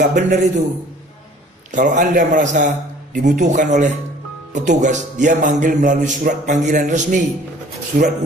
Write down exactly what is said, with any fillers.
Gak bener itu. Kalau Anda merasa dibutuhkan oleh petugas, dia manggil melalui surat panggilan resmi, surat